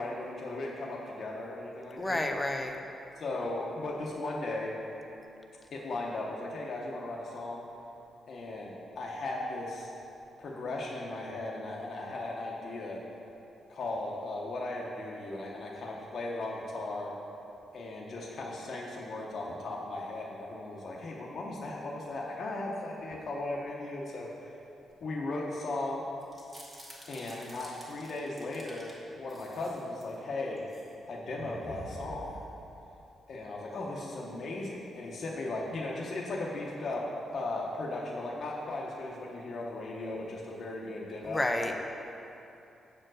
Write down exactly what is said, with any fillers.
until we had come up together or anything like right, that. Right, right. So, but this one day, it lined up. I was like, hey guys, you want to write a song? And I had this progression in my head, and I, and I had an idea called uh, What I Ever Do to You, and I, and I kind of played it on guitar and just kind of sang some words off the top of my head, and everyone was like, hey, what, what was that? What was that? Like, I had this idea called What I Ever Do to You, and so we wrote the song, and not three days later, one of my cousins was like, hey, I demoed that song. And I was like, oh, this is amazing. And he sent me like, you know, just, it's like a beefed up uh, production, but like not quite as good as what you hear on the radio, but just a very good demo. Right.